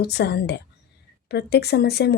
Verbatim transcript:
प्रोत्साहन द्या. प्रत्येक समस्या